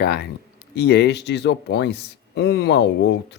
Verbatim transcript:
carne, e estes opõem-se um ao outro,